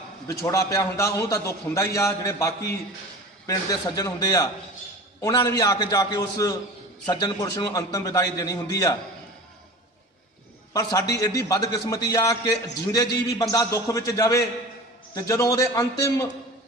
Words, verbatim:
ਵਿਛੋੜਾ ਪਿਆ ਹੁੰਦਾ ਉਹਨੂੰ ਤਾਂ ਦੁੱਖ ਹੁੰਦਾ ਹੀ ਆ। ਜਿਹੜੇ ਬਾਕੀ ਪਿੰਡ ਦੇ ਸੱਜਣ ਹੁੰਦੇ ਆ ਉਹਨਾਂ ਨੇ ਵੀ ਆ ਕੇ ਜਾ ਕੇ ਉਸ ਸੱਜਣ ਪੁਰਸ਼ ਨੂੰ ਅੰਤਮ ਵਿਦਾਈ ਦੇਣੀ ਹੁੰਦੀ ਆ। ਪਰ ਸਾਡੀ ਐਡੀ ਬਦਕਿਸਮਤੀ ਆ ਕਿ ਜਿੰਦੇ ਜੀ ਵੀ ਬੰਦਾ ਦੁੱਖ ਵਿੱਚ ਜਾਵੇ ਤੇ ਜਦੋਂ ਉਹਦੇ ਅੰਤਿਮ